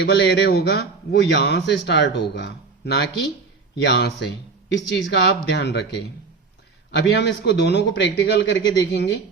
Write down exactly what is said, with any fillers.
Table array होगा वो यहां से स्टार्ट होगा, ना कि यहां से। इस चीज का आप ध्यान रखें। अभी हम इसको दोनों को प्रैक्टिकल करके देखेंगे।